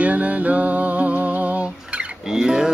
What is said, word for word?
Yeah.